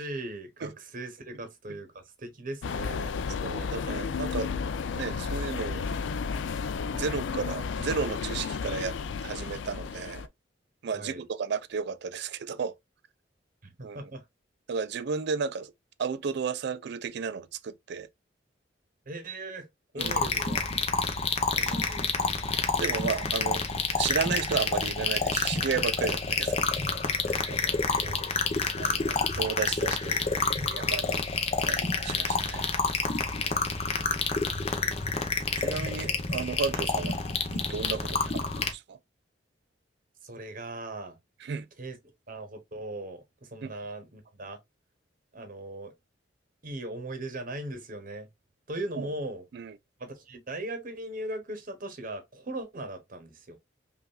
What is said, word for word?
い学生生活というか素敵ですね。そうだね。なんかね、そういうのゼロからゼロの知識からや始めたので、まあ事故とかなくてよかったですけど、うん、だから自分でなんかアウトドアサークル的なのを作って、ええー、でもまああの知らない人はあんまりいらないです。知り合いばっかりなんですけど、友達たちで山に行ったりしましたね。ちなみにあのハルトさんはどんなことをやってたんですか？それがケイスさんほどそんななんだあのいい思い出じゃないんですよね。というのも、うん、私大学に入学した年がコロナだったんですよ。